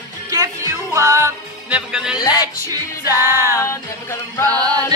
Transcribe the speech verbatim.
give you up, never gonna let you down, never gonna run